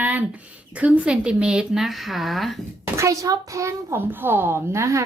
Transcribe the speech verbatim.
ณครึ่งเซนติเมตรนะคะใครชอบแท่งผอมๆนะคะ